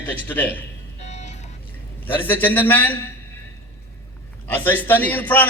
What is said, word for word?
Today. There is a gentleman, as I standing in front